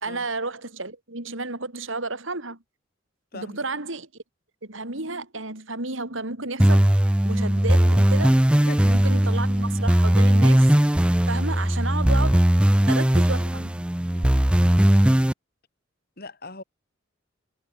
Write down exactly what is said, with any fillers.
انا روحت اتشقلبت يمين شمال، ما كنتش هقدر افهمها. الدكتور فاهمة. عندي تفهميها يعني تفهميها، وكان ممكن يحصل مشادات كده، ممكن يطلعني مسرح قدام الناس، فاهمة، عشان اقعد اقعد اركز وافهم. لا هو